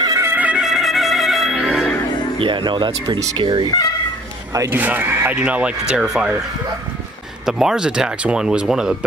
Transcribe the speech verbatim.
Yeah, no, that's pretty scary. I do not, I do not like the Terrifier. The Mars Attacks one was one of the